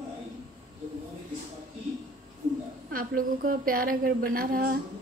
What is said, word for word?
आप लोगों का प्यार अगर बना रहा